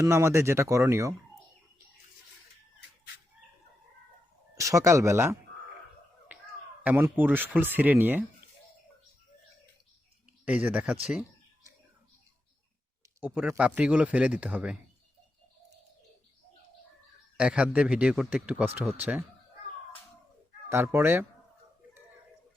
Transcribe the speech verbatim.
জন্য আমাদের যেটা করণীয়, সকালবেলা এমন পুরুষ ফুল ছিঁড়ে নিয়ে, এই যে দেখাচ্ছি, উপরের পাপড়িগুলো ফেলে দিতে হবে। এক হাত দিয়ে ভিডিও করতে একটু কষ্ট হচ্ছে। তারপরে